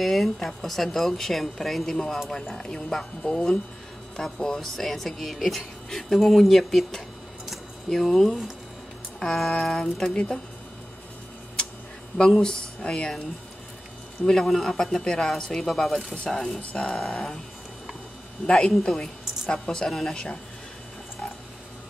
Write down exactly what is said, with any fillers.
Tapos sa dog, syempre, hindi mawawala yung backbone. Tapos, ayan sa gilid. Nangungunyapit. Yung, um, tag dito? Bangus. Ayan. Bumili ako ng apat na piraso. Ibababad ko sa, ano, sa daing to eh. Tapos, ano na siya.